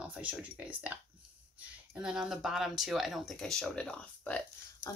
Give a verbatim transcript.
I don't know if I showed you guys that. And then on the bottom too, I don't think I showed it off, but on